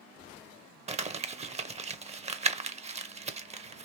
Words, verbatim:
(no speech)